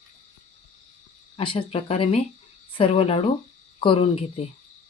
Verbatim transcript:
अशाच प्रकारे मी सर्व लाडू करून घेते.